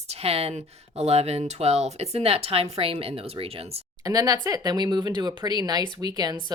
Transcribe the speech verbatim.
ten, eleven, twelve. It's in that time frame in those regions. And then that's it. Then we move into a pretty nice weekend. So